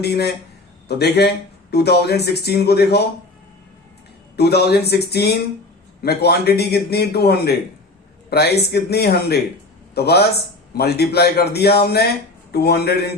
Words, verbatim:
है। तो देखें दो हज़ार सोलह को देखो, दो हज़ार सोलह में क्वांटिटी कितनी दो सौ, प्राइस कितनी सौ, तो बस मल्टीप्लाई कर दिया हमने दो सौ